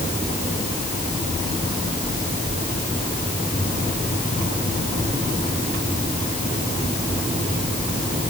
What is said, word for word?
(no speech)